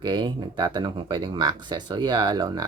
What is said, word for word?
Okay, nagtatanong kung pwedeng ma-access. So, i-allow na.